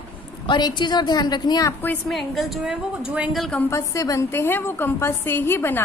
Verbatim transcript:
और एक चीज और ध्यान रखनी है आपको, इसमें एंगल जो है वो जो एंगल कंपास से बनते हैं वो कंपास से ही बना